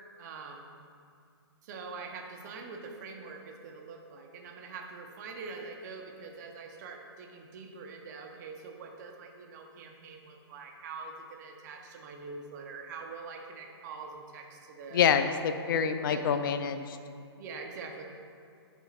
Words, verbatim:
Um, so I have designed what the framework is going to look like, and I'm going to have to refine it as I go, because as I start digging deeper into, okay, so what does my email campaign look like? How is it going to attach to my newsletter? How will I connect calls and text to this? Yeah, it's like very micromanaged. Yeah, exactly.